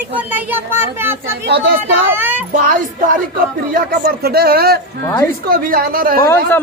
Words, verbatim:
दोस्तों बाईस तारीख को प्रिया का बर्थडे है, जिसको भी आना रहेगा।